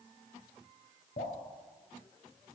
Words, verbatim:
(no speech)